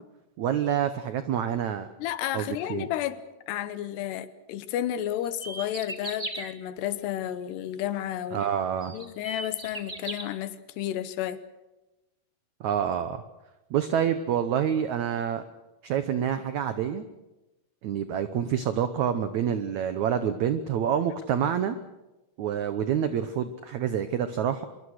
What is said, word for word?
ولا في حاجات معينة لا، قصدك خلينا فيها؟ نبعد عن ال- السن اللي هو الصغير ده بتاع المدرسة والجامعة والحاجات دي. اه خلينا بس نتكلم عن الناس الكبيرة شوية. اه اه بص، طيب والله انا شايف انها حاجة عادية ان يبقى يكون في صداقة ما بين ال- الولد والبنت. هو اه مجتمعنا و- وديننا بيرفض حاجة زي كده بصراحة.